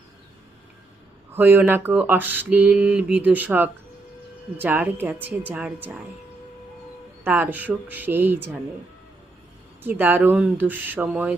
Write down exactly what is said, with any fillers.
হইও না কো অশ্লীল বিদূষক, যার গেছে যার যায়, তার সুখ সেই জানে। কি দারুণ দুঃসময়